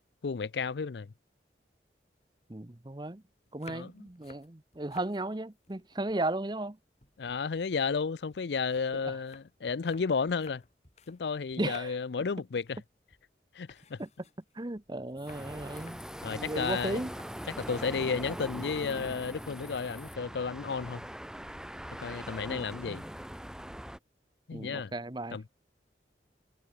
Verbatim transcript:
Vua mẹ cao phía bên này. Ừ, không phải cũng hay. Mẹ ừ, thân nhau chứ, thân tới giờ luôn đúng không? À, thân tới giờ luôn, xong cái giờ uh, ảnh thân với bồ ảnh hơn rồi. Chúng tôi thì giờ mỗi đứa một việc rồi. Rồi chắc uh, chắc là tôi sẽ đi nhắn tin với uh, Đức Minh để coi ảnh coi, coi ảnh on không, coi tầm này đang làm cái gì. Ừ, nha. Okay, bye. Tầm...